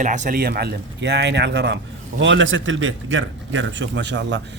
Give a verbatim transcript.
العسليه معلم، يا عيني على الغرام. وهون لست البيت، قرب قرب، شوف ما شاء الله